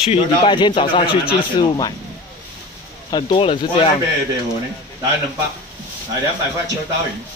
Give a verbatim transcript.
去礼拜天早上去进事务买，很多人是这样。来两百，来两百块秋刀鱼。